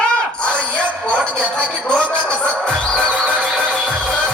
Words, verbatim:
एक बोट घेतला की डोकं कसं